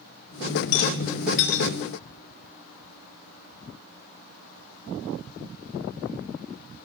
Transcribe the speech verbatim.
(no speech)